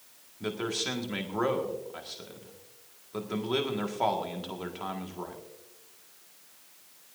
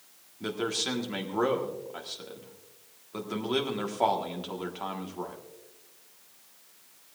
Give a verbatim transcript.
that their sins may grow, I said. Let them live in their folly until their time is ripe.